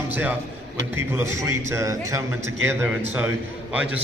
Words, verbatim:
comes out when people are free to come and together, and so I just